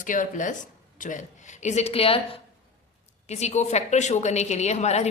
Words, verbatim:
Square plus twelve. Is it clear? किसी को factor show करने के लिए हमारा